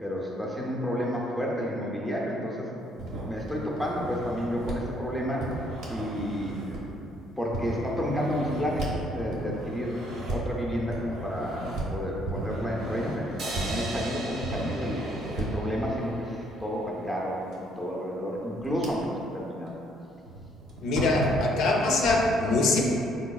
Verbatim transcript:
pero está siendo un problema fuerte el inmobiliario, entonces me estoy topando pues también yo con este problema y porque está truncando mis planes de, de adquirir otra vivienda como para poder ponerla en renta. No he salido completamente el, el problema, sino que es todo tan caro, todo alrededor, incluso aunque no esté terminado. Mira, acá pasa muy simple.